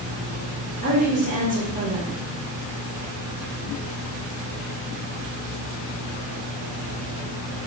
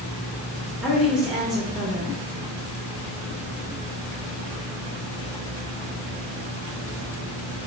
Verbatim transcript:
Allerdings einzelfallen.